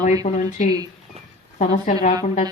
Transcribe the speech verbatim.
వైపు నుంచి సమస్యలు రాకుండా